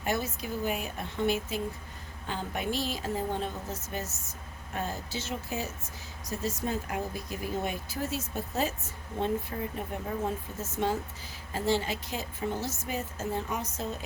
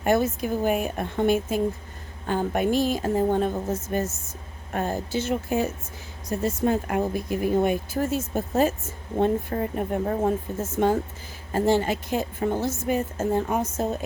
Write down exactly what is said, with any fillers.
I always give away a homemade thing um, by me and then one of Elizabeth's uh, digital kits. So this month I will be giving away two of these booklets, one for November, one for this month, and then a kit from Elizabeth, and then also